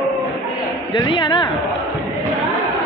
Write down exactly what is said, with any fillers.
जल्दी आना।